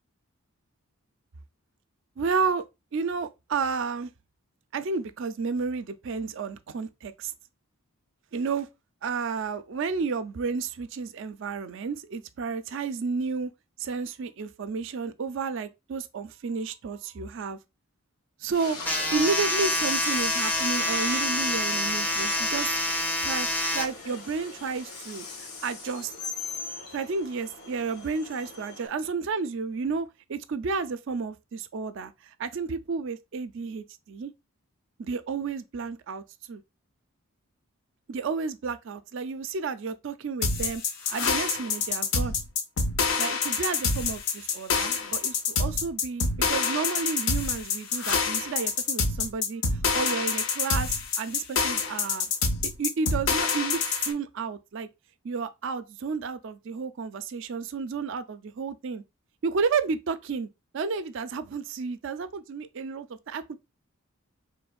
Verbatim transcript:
Well, you know, um, I think because memory depends on context. You know, uh, when your brain switches environments, it prioritizes new sensory information over like those unfinished thoughts you have. So immediately something is happening, or immediately you're in a new place, you just try, like your brain tries to adjust. So I think yes, yeah, your brain tries to adjust, and sometimes you you know it could be as a form of disorder. I think people with A D H D, they always blank out too. They always black out. Like you will see that you're talking with them, and the next minute they are gone. Like it could be as a form of disorder, but it could also be because normally humans we do that. You see that you're talking with somebody or you're in a class and this person is uh it, it, it does not you look zoom out, like you're out, zoned out of the whole conversation, soon zoned out of the whole thing. You could even be talking. I don't know if it has happened to you. It has happened to me a lot of time. I could